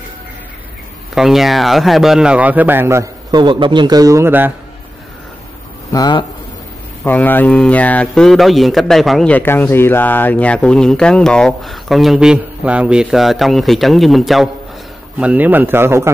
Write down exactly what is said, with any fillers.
Còn nhà ở hai bên là gọi phải bàn rồi, khu vực đông dân cư của người ta. Đó. Còn nhà cứ đối diện cách đây khoảng vài căn thì là nhà của những cán bộ, công nhân viên làm việc trong thị trấn Dương Minh Châu. Mình nếu mình sở hữu căn